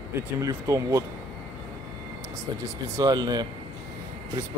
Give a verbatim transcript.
этим лифтом. Вот, кстати, специальные приспособления.